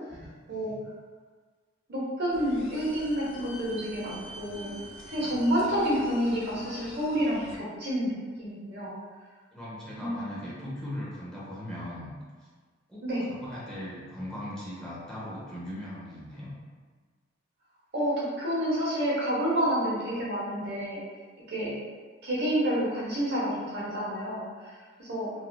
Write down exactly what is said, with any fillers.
어 높은 빌딩 같은 것들도 되게 많고 되게 전반적인 분위기가 사실 서울이랑 좀 겹치는 느낌이고요. 그럼 제가 음. 만약에 도쿄를 간다고 하면 꼭 네. 가봐야 될 관광지가 따로 좀 유명한 게 있나요? 어 도쿄는 사실 가볼 만한 데는 되게 많은데 이게 개개인별로 관심사가 좀 다르잖아요. 그래서